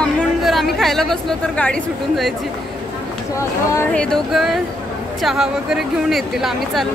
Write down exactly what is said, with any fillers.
म्हणून जर आम्ही खायला बसलो तर गाडी सुटून जायची. सो आता हे दोघं चहा वगैरे घेऊन येतील, आम्ही चाललो